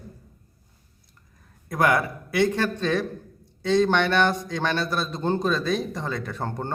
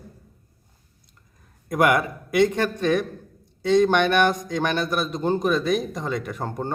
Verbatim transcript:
এবার এই ক্ষেত্রে এই মাইনাস এই মাইনাস দ্বারা যদি গুণ করে দেই তাহলে এটা সম্পূর্ণ